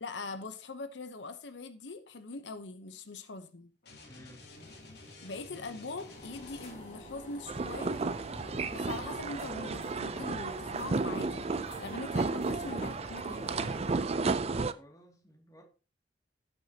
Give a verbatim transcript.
لا بص، حبك رزق وقصر بعيد دي حلوين قوي، مش مش حزن. مم. بقية الألبوم يدي الحزن شوية، بس على حسب انت مودك، يعني ممكن تسمعهم عادي. الأغاني بتاعتهم بس من الحاجات الحلوة. خلاص نجرب.